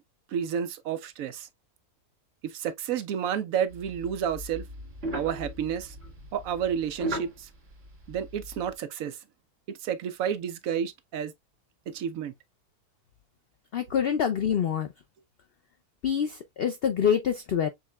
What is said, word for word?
presence of stress. If success demands that we lose ourselves, our happiness, or our relationships, then it's not success. It's sacrifice disguised as achievement. I couldn't agree more. Peace is the greatest wealth.